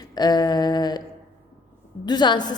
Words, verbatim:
Ee, düzensiz